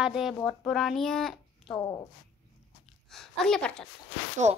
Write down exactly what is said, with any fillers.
यादें बहुत पुरानी है। तो अगले पर चलते हैं। तो